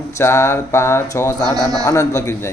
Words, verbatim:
ચાર પાંચ છ સાત આઠ અનંત લગી જાય।